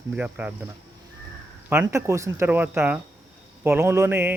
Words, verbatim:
ముందుగా ప్రార్థన. పంట కోసిన తర్వాత పొలంలోనే